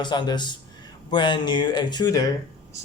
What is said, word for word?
on this brand new extruder.